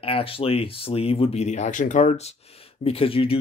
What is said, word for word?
actually sleeve would be the action cards, because you do